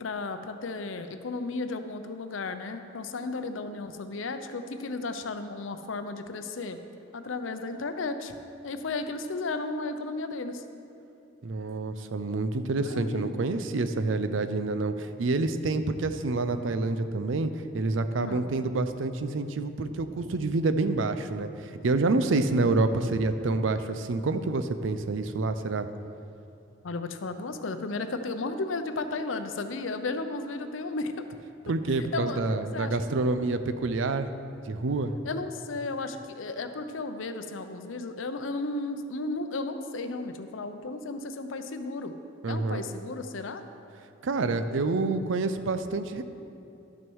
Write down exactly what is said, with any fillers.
para ter economia de algum outro lugar, né? Então, saindo ali da União Soviética, o que, que eles acharam uma forma de crescer? Através da internet. E foi aí que eles fizeram a economia deles. Nossa, muito interessante. Eu não conhecia essa realidade ainda não. E eles têm, porque assim, lá na Tailândia também, eles acabam tendo bastante incentivo porque o custo de vida é bem baixo, né? E eu já não sei se na Europa seria tão baixo assim. Como que você pensa isso lá, será? Olha, eu vou te falar duas coisas. A primeira é que eu tenho um monte de medo de ir pra Tailândia, sabia? Eu vejo alguns vídeos e eu tenho medo. Por quê? Por causa eu, da, da gastronomia peculiar de rua? Eu não sei, eu acho que é porque eu vejo assim, alguns vídeos, eu, eu, não, não, eu não sei realmente, eu vou falar, eu não sei, eu não sei se é um país seguro. É um uhum. país seguro, será? Cara, eu conheço bastante